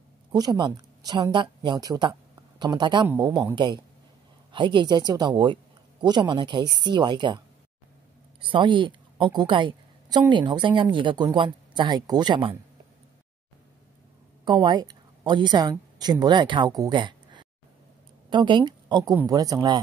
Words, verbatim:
古俊文唱得又跳得，同埋大家唔好忘記喺記者招待會，古俊文係企 C 位嘅，所以我估計中年好聲音二嘅冠軍就係古俊文。各位，我以上全部都係靠估嘅，究竟我估唔估得中呢？